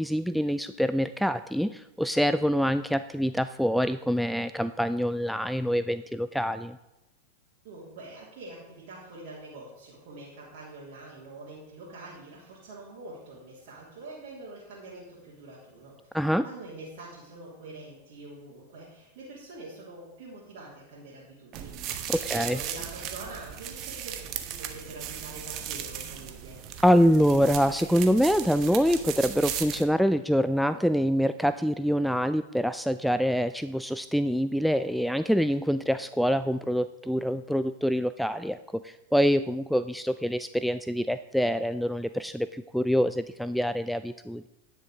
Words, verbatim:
visibili nei supermercati o servono anche attività fuori come campagne online o eventi locali? Dunque, anche attività fuori dal negozio, come campagne online o momenti locali, rafforzano molto il messaggio e rendono il cambiamento più duraturo. Ah, Quando i messaggi sono coerenti ovunque, le persone sono più motivate a cambiare abitudini. ok. Tu, nella tua zona, che iniziative semplici potrebbero aiutare davvero le famiglie? Allora, secondo me da noi potrebbero funzionare le giornate nei mercati rionali per assaggiare cibo sostenibile e anche degli incontri a scuola con produttur- produttori locali, ecco. Poi comunque ho visto che le esperienze dirette rendono le persone più curiose di cambiare le abitudini.